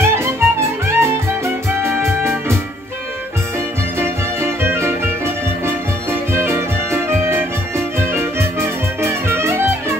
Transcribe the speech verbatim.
(no speech)